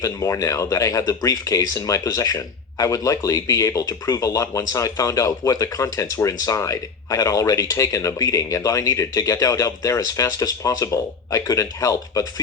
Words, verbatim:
even more now that I had the briefcase in my possession. I would likely be able to prove a lot once I found out what the contents were inside. I had already taken a beating and I needed to get out of there as fast as possible. I couldn't help but feel